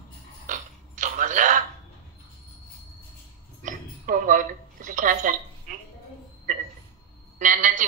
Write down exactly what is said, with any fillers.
समझ गया? हो गया, तुझी काय सांग ज्ञानाची